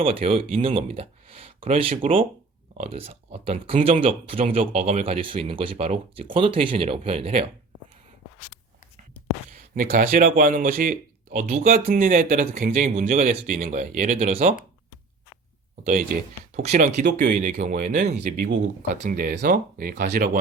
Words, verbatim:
가 되어 있는 겁니다. 그런 식으로 어떤 긍정적, 부정적 어감을 가질 수 있는 것이 바로 이제 코노테이션이라고 표현을 해요. 근데 가시라고 하는 것이 어, 누가 듣느냐에 따라서 굉장히 문제가 될 수도 있는 거예요. 예를 들어서 어떤 이제 독실한 기독교인의 경우에는 이제 미국 같은 데에서 가시라고